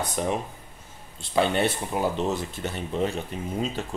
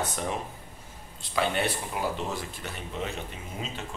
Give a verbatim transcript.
Os painéis controladores aqui da Rembrandt já tem muita coisa.